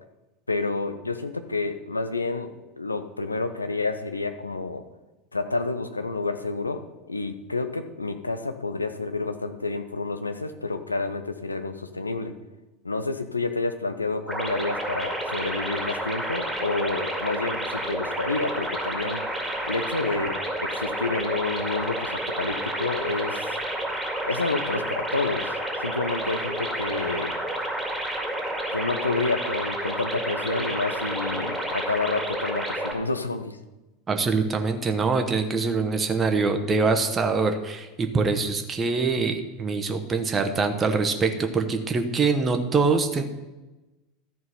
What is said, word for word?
pero yo siento que más bien lo primero que haría sería como tratar de buscar un lugar seguro y creo que mi casa podría servir bastante bien por unos meses, pero claramente sería algo insostenible. No sé si tú ya te hayas planteado cómo harías para sobrevivir más tiempo o más bien si te explico, porque también el hecho de existir en un mundo apocalíptico es, es algo que es para todos. Simplemente hay gente que que no podría porque no tiene acceso y más si acabara de tener atacamientos zombies. Absolutamente no, tiene que ser un escenario devastador y por eso es que me hizo pensar tanto al respecto, porque creo que no todos